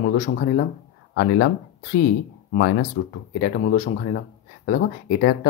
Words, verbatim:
মূলদ সংখ্যা নিলাম আর নিলাম থ্রি মাইনাস রুট টু, এটা একটা মূলদ সংখ্যা নিলাম। তাহলে দেখো এটা একটা